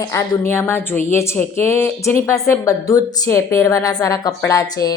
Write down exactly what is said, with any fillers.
આ દુનિયામાં જોઈએ છે કે જેની પાસે બધું જ છે, પહેરવાના સારા કપડાં છે,